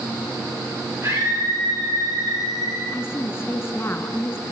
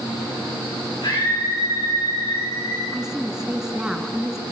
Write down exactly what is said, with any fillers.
I see the safe now.